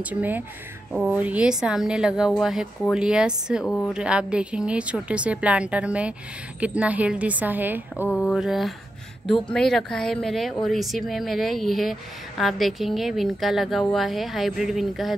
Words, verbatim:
में। और ये सामने लगा हुआ है कोलियस, और आप देखेंगे छोटे से प्लांटर में कितना हेल्दी सा है, और धूप में ही रखा है मेरे। और इसी में मेरे ये आप देखेंगे विनका लगा हुआ है, हाइब्रिड विनका है।